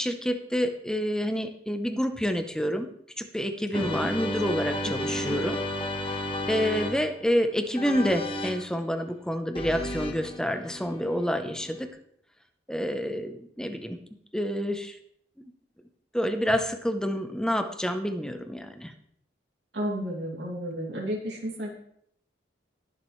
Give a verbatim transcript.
Şirkette, eee, hani, eee, bir grup yönetiyorum. Küçük bir ekibim var. Müdür olarak çalışıyorum. Eee, ve, eee, ekibim de en son bana bu konuda bir reaksiyon gösterdi. Son bir olay yaşadık. Eee, ne bileyim, eee, ş böyle biraz sıkıldım. Ne yapacağım bilmiyorum yani. Anladım, anladım. Öncelikle şunu